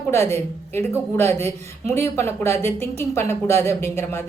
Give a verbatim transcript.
கூடாது, எடுக்கக்கூடாது, முடிவு பண்ணக்கூடாது, திங்கிங் பண்ணக்கூடாது அப்படிங்கிற மாதிரி